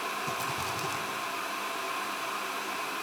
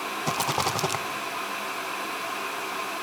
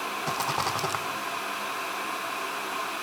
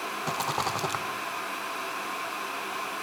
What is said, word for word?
(no speech)